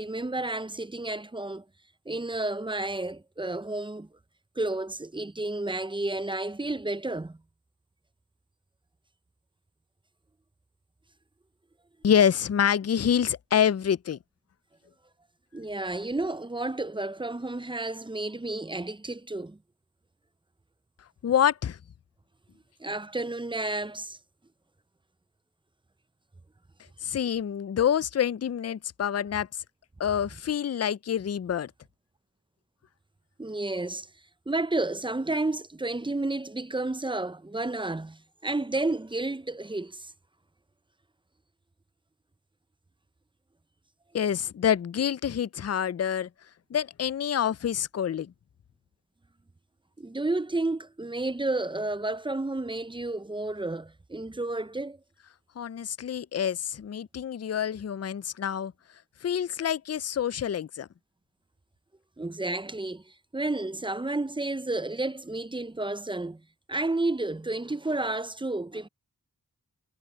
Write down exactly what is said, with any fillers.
Remember, I'm sitting at home in uh, my uh, home clothes eating Maggie, and I feel better. Yes, Maggie heals everything. Yeah, you know what work from home has made me addicted to? What? Afternoon naps. See, those twenty minutes power naps uh, feel like a rebirth. Yes, but uh, sometimes twenty minutes becomes a one hour and then guilt hits. Yes, that guilt hits harder than any office scolding. Do you think made uh, uh, work from home made you more uh, introverted? Honestly, yes, meeting real humans now feels like a social exam. Exactly. When someone says, uh, let's meet in person, I need uh, twenty-four hours to prepare.